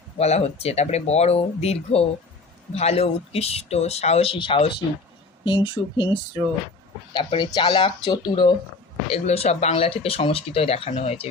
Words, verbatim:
বলা হচ্ছে। তারপরে বড়, দীর্ঘ, ভালো, উৎকৃষ্ট, সাহসী, সাহসী, হিংসুক, হিংস্র, তারপরে চালাক, চতুর, এগুলো সব বাংলা থেকে সংস্কৃতয় দেখানো হয়েছে।